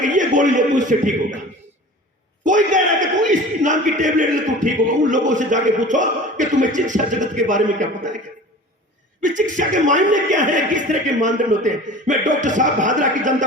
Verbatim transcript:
ये गोली ले, तू इससे ठीक होगा। कोई कह रहा है कि तू इस नाम की टेबलेट ले, तू ठीक होगा। उन लोगों से जाके पूछो कि तुम्हें चिकित्सा जगत के बारे में क्या पता है, चिकित्सा के मायने क्या है, किस तरह के मानदंड होते हैं। मैं डॉक्टर साहब भादरा की जनता